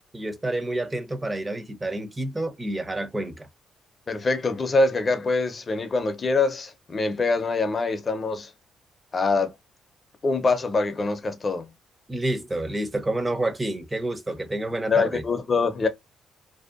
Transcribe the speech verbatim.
Y yo estaré muy atento para ir a visitar en Quito y viajar a Cuenca. Perfecto, tú sabes que acá puedes venir cuando quieras, me pegas una llamada y estamos a un paso para que conozcas todo. Listo, listo. Cómo no, Joaquín. Qué gusto. Que tengas buena Claro, qué tarde. gusto. Ya